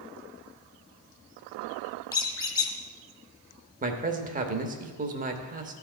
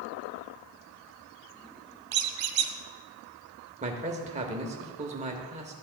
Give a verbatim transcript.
My present happiness equals my past